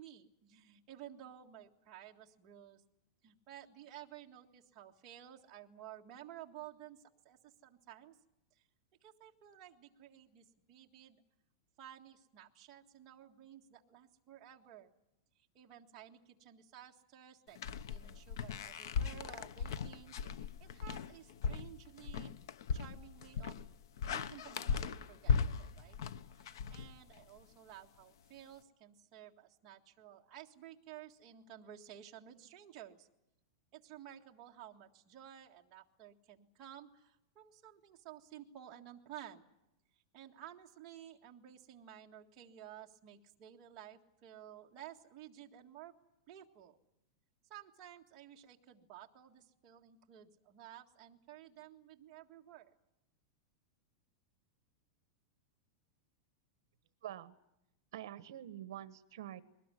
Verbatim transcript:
me, even though my pride was bruised. But do you ever notice how fails are more memorable than successes sometimes? Because I feel like they create these vivid, funny snapshots in our brains that last forever. Even tiny kitchen disasters like spilling sugar everywhere while baking, it has a strangely charming way of making the moment unforgettable, right? And I also love how fails can serve as natural icebreakers in conversation with strangers. It's remarkable how much joy and laughter can come from something so simple and unplanned. And honestly, embracing minor chaos makes daily life feel less rigid and more playful. Sometimes I wish I could bottle this feel includes laughs and carry them with me everywhere. Well, I actually once tried